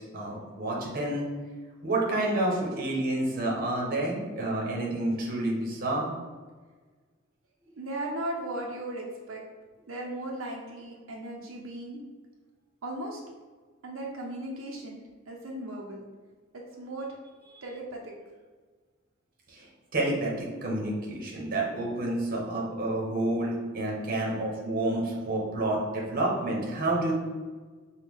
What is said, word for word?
uh, watch them. What kind of aliens uh, are they? Uh, anything truly bizarre? They are not what you would expect. They are more likely energy being, almost, and their communication isn't verbal. It's more telepathic. Telepathic communication that opens up a whole uh, can of worms for plot development. How do